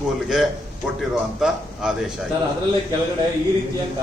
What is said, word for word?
ಸ್ಕೂಲ್ಗೆ ಕೊಟ್ಟಿರುವಂತ ಆದೇಶ. ಅದರಲ್ಲೇ ಕೆಳಗಡೆ ಈ ರೀತಿಯ